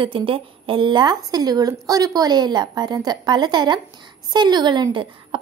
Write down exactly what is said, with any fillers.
ശരീരത്തിൻ്റെ എല്ലാ സെല്ലുകളും ഒരുപോലെയല്ല, പലതരം സെല്ലുകളുണ്ട്.